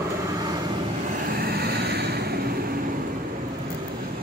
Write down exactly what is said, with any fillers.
(no speech)